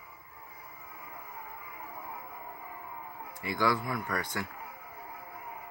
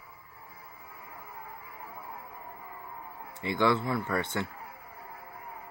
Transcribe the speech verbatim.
Here goes one person.